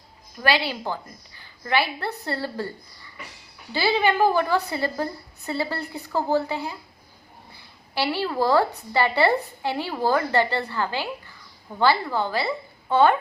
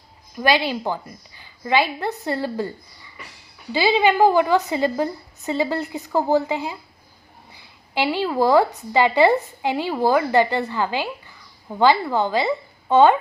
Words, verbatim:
Very important. Write the syllable. Do you remember what was syllable? Syllable किसको बोलते हैं? Any words that is any word that is having one vowel or